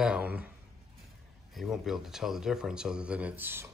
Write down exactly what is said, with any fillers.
down, you won't be able to tell the difference other than it's